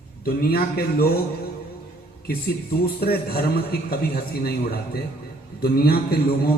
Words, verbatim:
दुनिया के लोग किसी दूसरे धर्म की कभी हंसी नहीं उड़ाते। दुनिया के लोगों